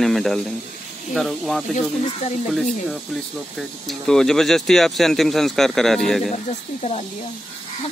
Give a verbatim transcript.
में डाल देंगे। वहाँ पे जो भी पुलिस पुलिस लोग थे, तो जबरदस्ती आपसे अंतिम संस्कार करा दिया गया? जबरदस्ती करा लिया।